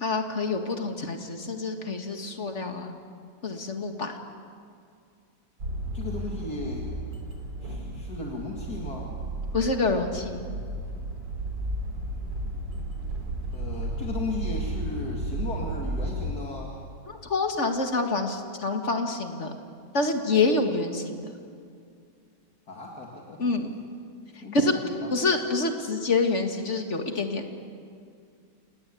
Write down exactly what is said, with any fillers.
它可以有不同材质，甚至可以是塑料啊，或者是木板。这个东西是个容器吗？不是个容器。呃，这个东西是形状是圆形的吗？通常是长方长方形的，但是也有圆形的。啊？嗯，可是不是不是直接的圆形，就是有一点点。